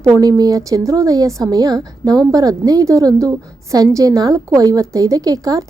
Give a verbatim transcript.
ಪೂರ್ಣಿಮೆಯ ಚಂದ್ರೋದಯ ಸಮಯ ನವೆಂಬರ್ ಹದಿನೈದರಂದು ಸಂಜೆ ನಾಲ್ಕು ಐವತ್ತೈದಕ್ಕೆ ಕಾರ್ತಿಕ